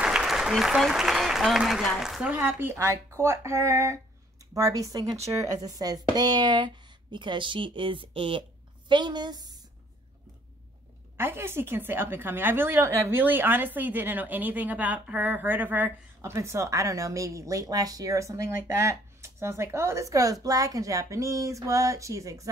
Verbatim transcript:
Yes, I did. Oh my God, so happy I caught her. Barbie signature, as it says there, because she is a famous, I guess you can say up and coming. I really don't, I really honestly didn't know anything about her, heard of her up until, I don't know, maybe late last year or something like that. So I was like, oh, this girl is black and Japanese. What? She's exotic.